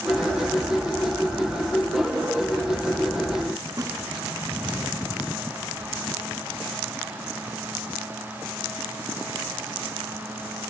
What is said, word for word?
(no speech)